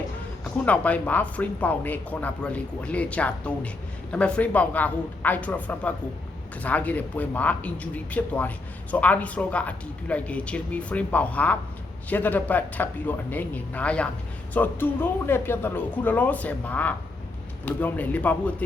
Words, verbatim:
အခုနောက်ပိုင်းမှာ frame bound နဲ့ corner break လေးကိုအလှည့်ချသုံးတယ်ဒါပေမဲ့ frame bound ကဟို Itra Frankfurt ကိုကစားခဲ့တဲ့ပွဲမှာ injury ဖြစ်သွားတယ်ဆိုတော့ Arne Slot ကအတည်ပြုလိုက်တယ် Jeremy frame bound ဟာရက်သက်ပတ်ထပ်ပြီးတော့အနေငယ်နားရမယ်ဆိုတော့သူတို့နဲ့ပြတ်သက်လို့အခုလောလောဆယ်မှာဘယ်လိုပြောမလဲလီဗာပူး